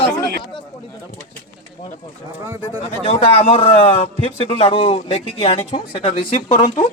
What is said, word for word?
जोटा आमर fifth schedule आड़ू लेखिकी आनीछु सेटा रिसीव करंतु।